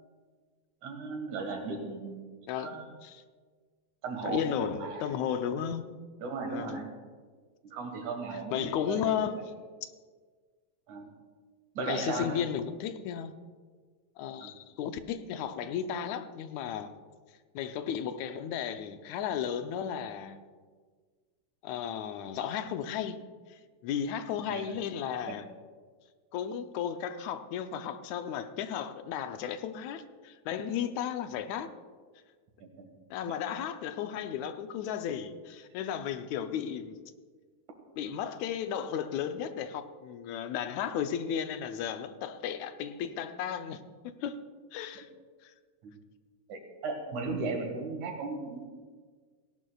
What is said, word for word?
Ờ, gọi là được Cho có tâm nó yên hồn. ổn tâm hồn đúng không? Đúng rồi, đúng À, rồi. Không thì hôm nào mình mình cũng có thể ờ, ờ, bởi ngày vậy xưa sinh viên sao? mình cũng thích ờ, ờ, Ờ, cũng thích, thích học đánh guitar lắm, nhưng mà mình có bị một cái vấn đề khá là lớn, đó là ờ, giọng hát không được hay. Vì hát không hay nên là cũng cố gắng học, nhưng mà học xong mà kết hợp đàn mà trẻ lại không hát, đánh guitar là phải hát. À, mà đã hát thì là không hay thì nó cũng không ra gì, nên là mình kiểu bị bị mất cái động lực lớn nhất để học ờ, đàn hát hồi sinh viên, nên là giờ vẫn tập tẻ tinh tinh tang tang. thì, ờ, mình cũng vậy, mình cũng hát cũng